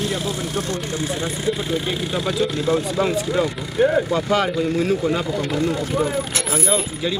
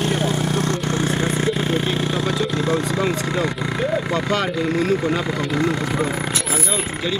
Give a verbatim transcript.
Hii hapo nitopo kabisa. Nasika tuwekee kitu ambacho ni bounce bounce kidogo. Kwa pale kwenye mwinuko na hapo kwa mwinuko kidogo. Angalau tujaribu